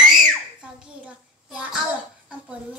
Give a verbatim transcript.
Sakila, ya Allah, ampun.